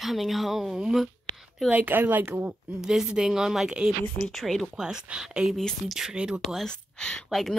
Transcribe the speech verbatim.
coming home. Like, I'm like visiting on like A B C trade request, A B C trade request. Like, no.